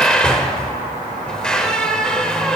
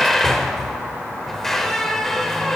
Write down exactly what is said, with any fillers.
(no speech)